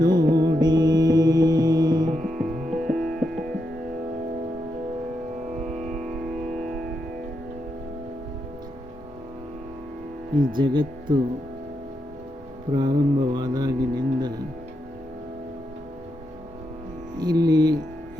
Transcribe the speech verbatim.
ನೋಡಿ ಈ ಜಗತ್ತು ಪ್ರಾರಂಭವಾದಾಗಿನಿಂದ ಇಲ್ಲಿ